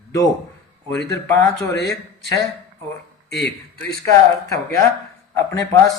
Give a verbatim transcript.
दो, और इधर पाँच और एक छः और एक, तो इसका अर्थ हो गया अपने पास